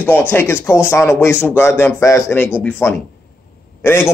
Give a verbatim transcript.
gonna take his cosign away so goddamn fast, it ain't gonna be funny. It ain't gonna